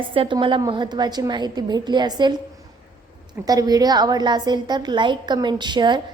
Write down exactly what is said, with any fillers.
जर तुम्हाला महत्त्वाची माहिती भेटली असेल तर व्हिडिओ आवडला असेल तर लाईक, कमेंट, शेअर